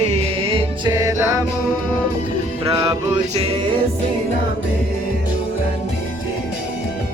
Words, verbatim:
చెదము ప్రభు చేసిన